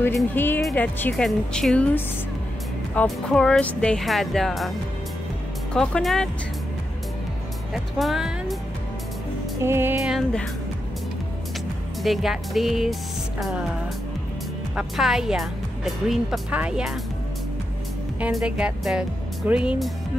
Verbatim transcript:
Within here that you can choose. Of course, they had the uh, coconut, that one, and they got this uh, papaya, the green papaya, and they got the green